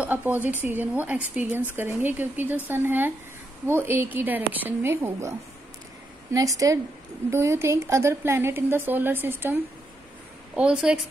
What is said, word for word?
Opposite season वो experience करेंगे, क्योंकि जो सन है वो एक ही डायरेक्शन में होगा। नेक्स्ट है, do you think other planet in the solar system also